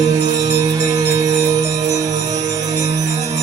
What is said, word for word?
(no speech)